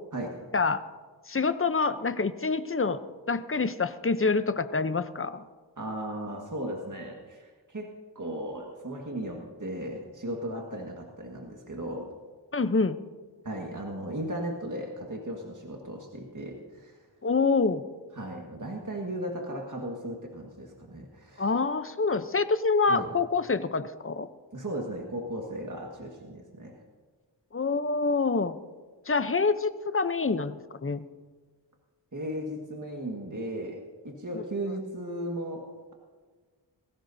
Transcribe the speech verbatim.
はい。仕事のなんか一日のざっくりしたスケジュールとかってありますか？ああ、そうですね。結構、その日によって仕事があったりなかったりなんですけど、うんうん。はい、あの、インターネットで家庭教師の仕事をしていて、おお。はい、大体夕方から稼働するって感じですかね。ああ、そうなんです。生徒さんは高は校生とかですか？い。そうですね、高校生が中心ですね。おお。じゃあ平日がメインなんですかね。平日メインで、一応休日も